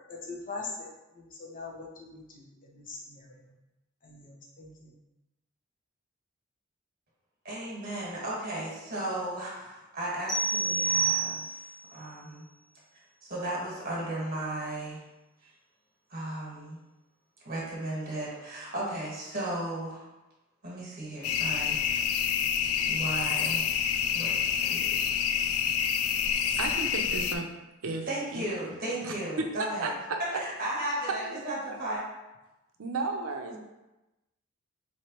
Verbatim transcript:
That's in plastic. So now what do we do in this scenario? I yield. Thank you. Amen. Okay, so I actually have, um, so that was under my um, recommended. Okay, so let me see here. Sorry. Why? I can pick this up. If Thank you. Thank you. Go ahead. I have it. I just have to find. No worries.